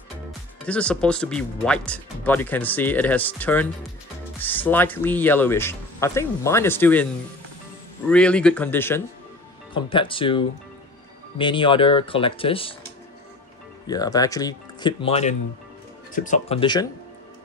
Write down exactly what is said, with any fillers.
This is supposed to be white, but you can see it has turned slightly yellowish. I think mine is still in really good condition compared to many other collectors. Yeah, I've actually kept mine in tip-top condition.